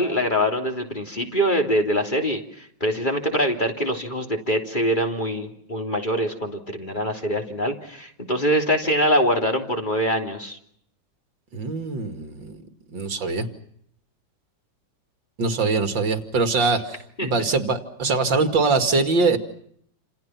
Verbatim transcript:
la grabaron desde el principio de, de- de la serie, precisamente para evitar que los hijos de Ted se vieran muy, muy mayores cuando terminaran la serie al final. Entonces esta escena la guardaron por nueve años. Mm, no sabía. No sabía, no sabía. Pero, o sea, ba- se ba- o sea, basaron toda la serie